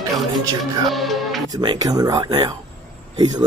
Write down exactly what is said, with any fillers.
Go ninja cop. He's the man coming right now. He's a